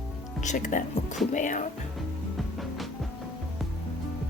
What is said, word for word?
Check that Okume out.